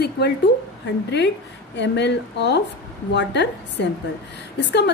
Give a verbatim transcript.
Equal two hundred M L of water sample. इसका